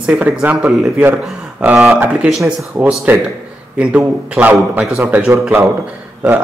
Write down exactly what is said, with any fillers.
Say for example, if your uh, application is hosted into cloud, Microsoft Azure cloud, uh,